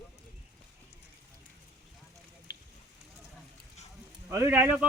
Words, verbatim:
Ali dialog